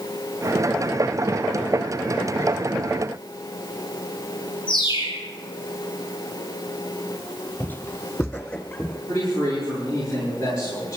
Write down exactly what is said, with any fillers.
Pretty free from anything with that switch.